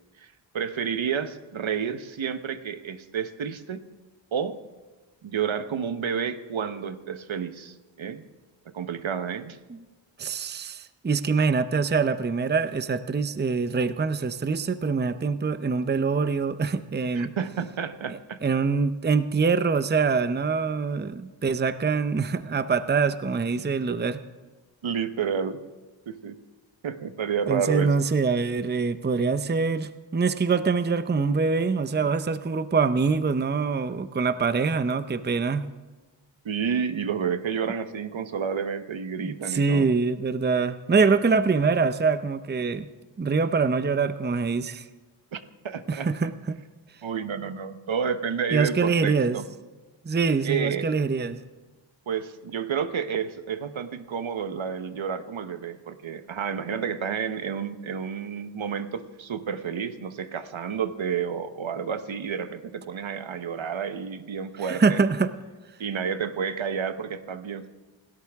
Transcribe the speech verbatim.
¿Preferirías reír siempre que estés triste o llorar como un bebé cuando estés feliz? ¿Eh? Está complicada, ¿eh? Y es que imagínate, o sea, la primera, estar triste, eh, reír cuando estás triste, pero imagínate en, pl- en un velorio, en, en un entierro, o sea, no, te sacan a patadas, como se dice el lugar. Literal. Sí, sí. Estaría raro Entonces, no eso. sé, a ver, eh, podría ser, no es que igual también llorar como un bebé, o sea, vos estás con un grupo de amigos, ¿no? O con la pareja, ¿no? Qué pena. Sí, y los bebés que lloran así inconsolablemente y gritan y todo. Sí, es verdad. No, yo creo que la primera, o sea, como que río para no llorar, como se dice. Uy, no, no, no. Todo depende ¿Y ahí vos del qué elegirías? contexto. Sí, sí, vos qué Eh, elegirías. pues yo creo que es, es bastante incómodo la del llorar como el bebé, porque, ajá, imagínate que estás en, en un, en un momento súper feliz, no sé, casándote o, o algo así, y de repente te pones a, a llorar ahí bien fuerte y nadie te puede callar porque estás bien.